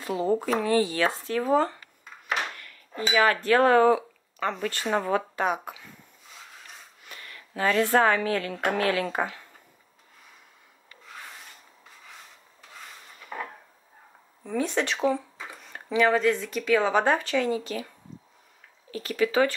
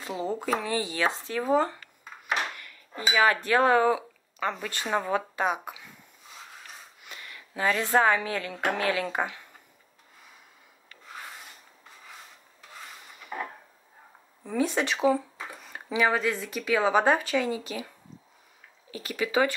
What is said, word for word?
лук и не ест его. Я делаю обычно вот так. Нарезаю меленько-меленько. В мисочку. У меня вот здесь закипела вода в чайнике. И кипяточек.